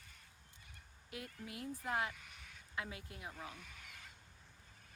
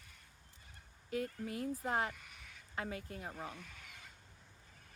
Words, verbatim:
It means that I'm making it wrong.